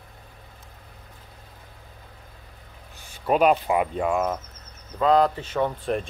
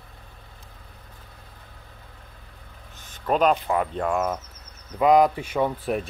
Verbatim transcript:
Škoda Fabia dwa tysiące